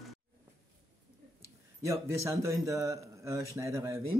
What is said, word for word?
Ja, wir sind da in der äh, Schneiderei Wim.